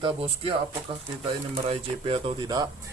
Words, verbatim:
Kita bosku ya, apakah kita ini meraih J P atau tidak?